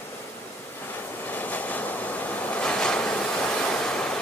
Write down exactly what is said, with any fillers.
(no speech)